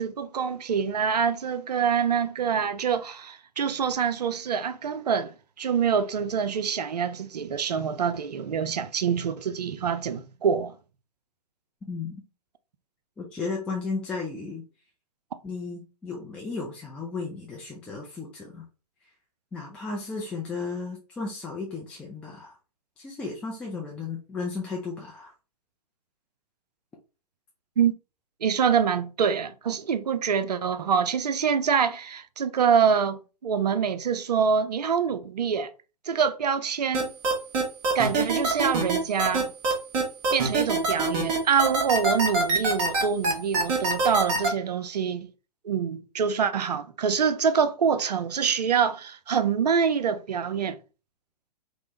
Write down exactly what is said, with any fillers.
不公平啦，啊这个啊那个啊，就就说三说四啊，根本就没有真正去想一下自己的生活到底有没有想清楚自己以后要怎么过。嗯，我觉得关键在于你有没有想要为你的选择负责，哪怕是选择赚少一点钱吧，其实也算是一种人的人生态度吧。嗯，你说的蛮对的，可是你不觉得哈？其实现在这个我们每次说你好努力耶，这个标签感觉就是要人家变成一种表演啊。如果我努力，我多努力，我得到了这些东西，嗯，就算好。可是这个过程我是需要很卖力的表演，